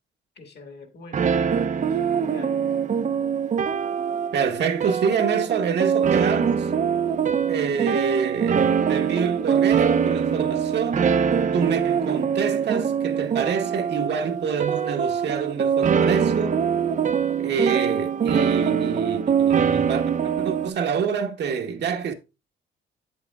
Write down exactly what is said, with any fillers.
que se adecue. Perfecto, sí, en eso, en eso quedamos. Eh, te envío el correo con la información, tú me contestas qué te parece, igual y podemos negociar un mejor precio. Eh, y, y, y vamos a la obra, te, ya que